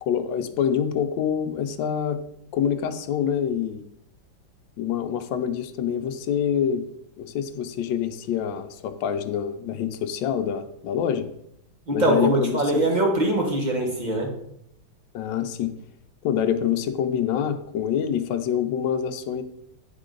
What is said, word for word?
colo- expandir um pouco essa comunicação, né? E uma, uma forma disso também é você, não sei se você gerencia a sua página da rede social da, da loja, mas Então, daria como eu para te falei, você. é meu primo que gerencia, né? Ah, sim. Não, daria para você combinar com ele e fazer algumas ações